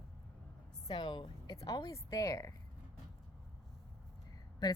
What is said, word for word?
So it's always there. But